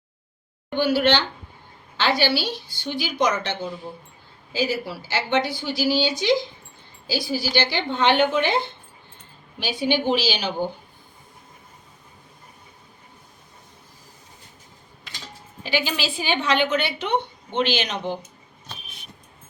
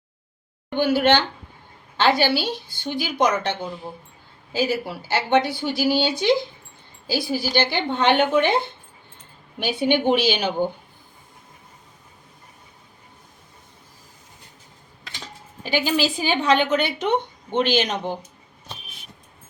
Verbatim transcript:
বন্ধুরা, আজ আমি সুজির পরোটা করব। এই দেখুন, এক বাটি সুজি নিয়েছি। এই সুজিটাকে ভালো করে মেশিনে গুঁড়িয়ে নেব। এটাকে মেশিনে ভালো করে একটু গুঁড়িয়ে নেব।